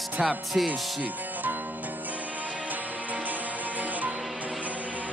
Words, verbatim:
Top tier shit.